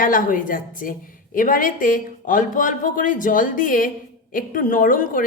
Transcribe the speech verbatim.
বেলা হয়ে যাচ্ছে। এবারেতে অল্প অল্প করে জল দিয়ে একটু নরম করে